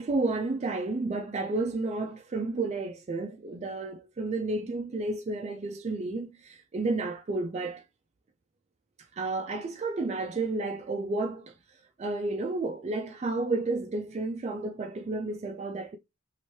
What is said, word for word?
for one time, but that was not from Pune itself. The from the native place where I used to live in the Nagpur. But uh, I just can't imagine like uh, what uh, you know like how it is different from the particular misal pav that we